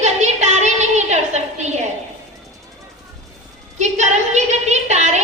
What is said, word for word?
गति तारे नहीं कर सकती है, कि कर्म की गति तारे